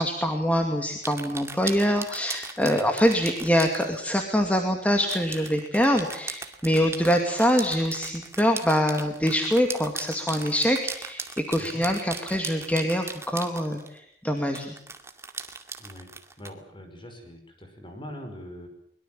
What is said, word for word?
par mois, mais aussi par mon employeur. Heu, en fait, je vais il y a q certains avantages que je vais perdre, mais au-delà de ça, j'ai aussi peur, bah, d'échouer quoi, que ça soit un échec et qu'au final, qu'après je galère encore, heu, dans ma vie. Ouais. Alors, heu, déjà, c'est tout à fait normal, hein, de